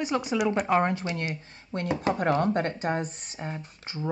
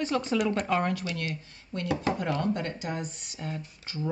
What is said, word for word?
It looks a little bit orange when you when you pop it on, but it does uh, dry